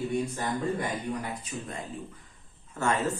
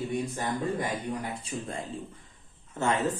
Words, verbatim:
between sample value and actual value. അതായത്